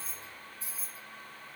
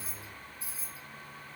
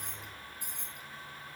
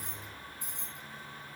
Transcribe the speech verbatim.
(no speech)